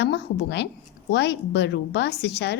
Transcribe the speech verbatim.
Dalam hubungan, Y berubah secara